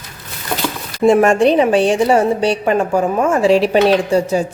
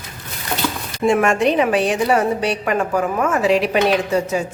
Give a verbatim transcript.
இந்த மாதிரி நம்ம எதில் வந்து பேக் பண்ண போகிறோமோ அதை ரெடி பண்ணி எடுத்து வச்சாச்சு.